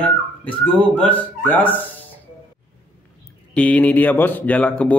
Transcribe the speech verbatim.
Let's go bos, gas. Ini dia bos, jala kebun.